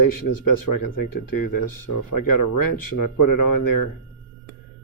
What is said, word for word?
Is the best way I can think to do this. So if I got a wrench and I put it on there,